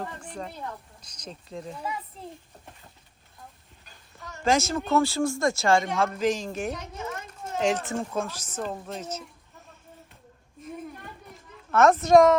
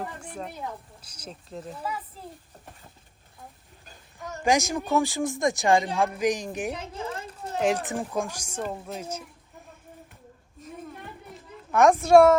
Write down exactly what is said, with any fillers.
Çok güzel çiçekleri. Ben şimdi komşumuzu da çağırayım, Habibe yengeyi. Eltim'in komşusu olduğu için. Azra.